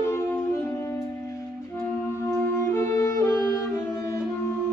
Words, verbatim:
(no speech)